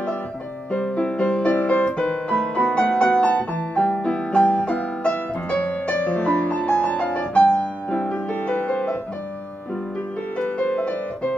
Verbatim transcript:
(no speech)